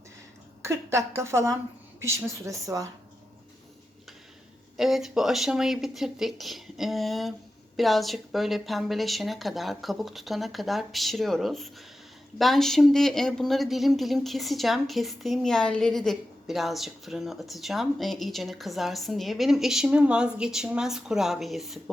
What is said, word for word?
kırk dakika falan pişme süresi var. Evet, bu aşamayı bitirdik. Ee, birazcık böyle pembeleşene kadar, kabuk tutana kadar pişiriyoruz. Ben şimdi e, bunları dilim dilim keseceğim. Kestiğim yerleri de birazcık fırına atacağım. E, iyicene kızarsın diye. Benim eşimin vazgeçilmez kurabiyesi bu.